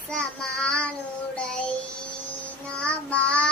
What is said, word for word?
సమానుడైన